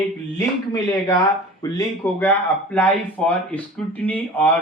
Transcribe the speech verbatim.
एक लिंक मिलेगा, वो लिंक होगा अप्लाई फॉर स्क्रूटनी और